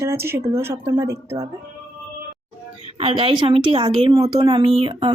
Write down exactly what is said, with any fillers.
Character আছে সেগুলো সব তোমরা দেখতে পাবে। আর গাইস আমি ঠিক আগের মতন আমি